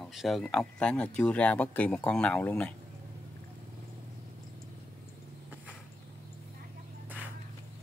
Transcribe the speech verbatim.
Sơn ốc tán là chưa ra bất kỳ một con nào luôn này.